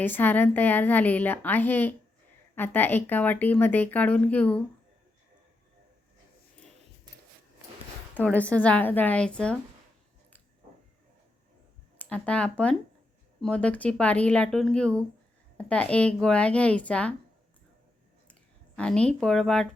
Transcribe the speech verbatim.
सारण तयार झालेलं आहे. आता एका वाटीमध्ये काढून घेऊ. थोडंसं जाळ दळायचं. आता आपण मोदकची पारी लाटून घेऊ. आता एक गोळा घ्यायचा आणि पोळपाट